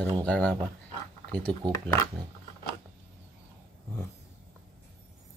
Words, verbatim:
Jarum karena apa? Dia itu kublak nih.